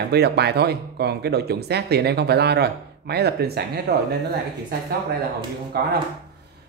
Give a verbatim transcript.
vi đọc bài thôi, còn cái độ chuẩn xác thì anh em không phải lo rồi, máy lập trình sẵn hết rồi nên nó là cái chuyện sai sót đây là hầu như không có đâu.